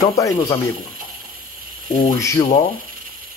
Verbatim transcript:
Então tá aí, meus amigos. O Giló